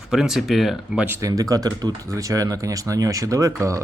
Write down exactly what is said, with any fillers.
В принципі, бачите, індикатор тут, звичайно, звісно, на нього ще далеко.